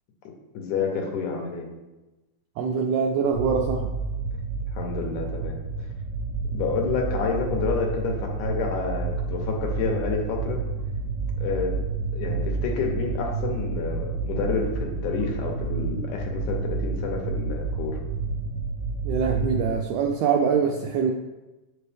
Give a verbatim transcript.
ازيك يا اخويا عامل ايه؟ الحمد لله. انت إيه الاخبار يا صاحبي؟ الحمد لله تمام. بقول لك عايز اخد رايك كده في حاجه ع- كنت بفكر فيها بقالي فتره. آه، يعني تفتكر مين احسن آه، مدرب في التاريخ او في ال- اخر مثلا ثلاثين سنه في الكوره؟ يا لهوي، ده سؤال صعب قوي بس حلو.